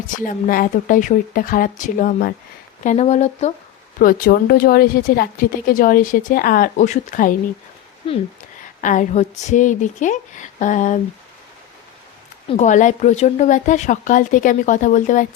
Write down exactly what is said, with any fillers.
ছিলাম না, এতটাই শরীরটা খারাপ ছিল আমার। কেন বলো তো, প্রচণ্ড জ্বর এসেছে, রাত্রি থেকে জ্বর এসেছে আর ওষুধ খাইনি। হুম আর হচ্ছে এইদিকে গলায় প্রচণ্ড ব্যথা, সকাল থেকে আমি কথা বলতে পারছি